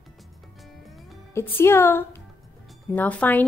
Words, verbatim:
It's here. Now find